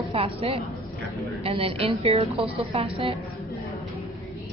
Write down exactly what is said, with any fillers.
facet and then inferior costal facet.